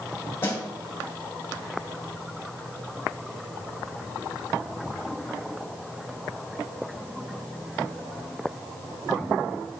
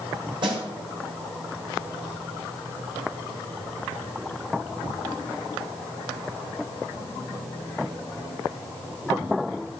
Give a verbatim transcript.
(no speech)